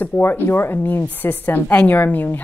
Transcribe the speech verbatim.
support your immune system and your immune health.